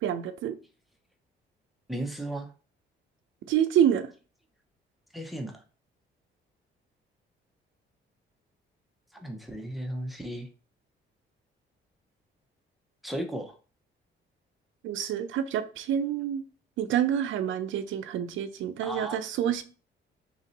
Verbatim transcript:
两个字，零食吗？接近了。接近了。泛指一些东西。水果？不是，它比较偏。你刚刚还蛮接近，很接近，但是要再缩小。